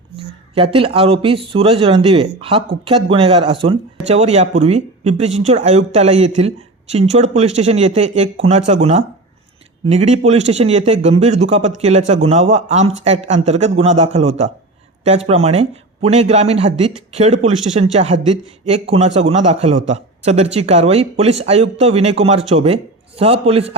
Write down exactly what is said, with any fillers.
यातील आरोपी सूरज रणदिवे हा कुख्यात गुन्हेगार असून त्याच्यावर यापूर्वी पिंपरी चिंचवड आयुक्तालय येथील चिंचवड पोलीस स्टेशन येथे एक खुनाचा गुन्हा, निगडी पोलीस स्टेशन येथे गंभीर दुखापत केल्याचा गुन्हा व आर्म्स ॲक्ट अंतर्गत गुन्हा दाखल होता। त्याचप्रमाणे पुणे ग्रामीण हद्दीत खेड पोलीस स्टेशनच्या हद्दीत एक खुनाचा गुन्हा दाखल होता। सदरची कारवाई पोलीस आयुक्त विनयकुमार चौबे, सह पोलीस